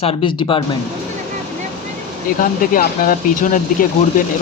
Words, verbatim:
Service department. এখান থেকে আপনারা পিছনের দিকে ঘুরবেন।